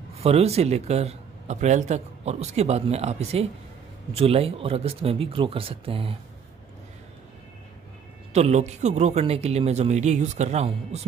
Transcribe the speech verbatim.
फरवरी से लेकर अप्रैल तक, और उसके बाद में आप इसे जुलाई और अगस्त में भी ग्रो कर सकते हैं। तो लौकी को ग्रो करने के लिए मैं जो मीडिया यूज़ कर रहा हूँ उस